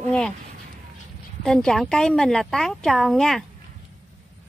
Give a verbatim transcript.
Nha. Tình trạng cây mình là tán tròn nha.